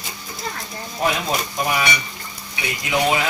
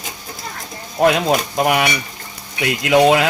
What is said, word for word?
อ้อยทั้งหมดประมาณสี่กิโลนะฮะ